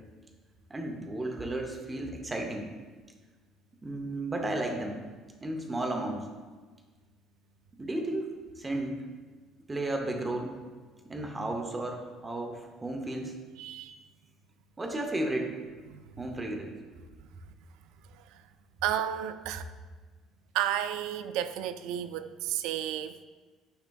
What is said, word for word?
and bold colors feel exciting. Mm, but I like them in small amounts. Do you think scent play a big role in house or how home feels? What's your favorite home fragrance? Um, I definitely would say.